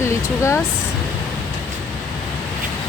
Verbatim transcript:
লিচু গাছ